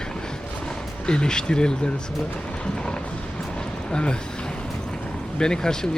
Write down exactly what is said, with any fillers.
eleştirelilere sıra. Evet. Beni karşılayan